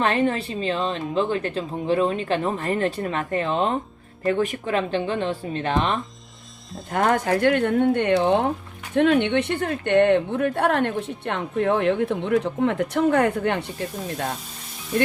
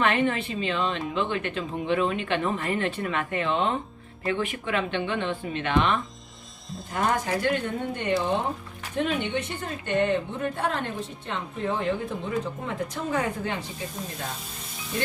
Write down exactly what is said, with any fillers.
많이 넣으시면 먹을 때 좀 번거로우니까 너무 많이 넣지는 마세요. 백오십 그램 정도 넣었습니다. 다 잘 절여졌는데요. 저는 이거 씻을 때 물을 따라내고 씻지 않고요. 여기서 물을 조금만 더 첨가해서 그냥 씻겠습니다.